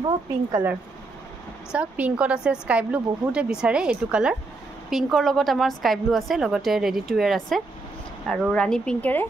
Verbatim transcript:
वो pink colour चाওক पिंकत আছে sky blue বহুতে বিচাৰে এটো কালাৰ পিংকৰ লগত আমাৰ স্কাই ব্লু আছে লগতে ৰেডি টু ওয়্যাৰ আছে আৰু ৰাণী পিংকেৰে